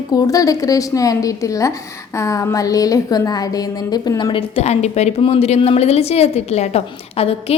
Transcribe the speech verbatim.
കൂടുതൽ ഡെക്കറേഷന് വേണ്ടിയിട്ടുള്ള മല്ലിയിലൊക്കെ ഒന്ന് ആഡ് ചെയ്യുന്നുണ്ട്. പിന്നെ നമ്മുടെ അടുത്ത് അണ്ടിപ്പരിപ്പ് മുന്തിരിയൊന്നും നമ്മളിതിൽ ചേർത്തിട്ടില്ല കേട്ടോ. അതൊക്കെ